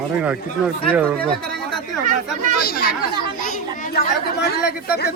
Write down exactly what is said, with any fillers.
कितना